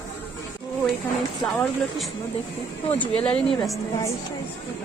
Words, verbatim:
ও এখানে ফ্লাওয়ার গুলো কি সুন্দর দেখতে। ও জুয়েলারি নিয়ে ব্যস্ত।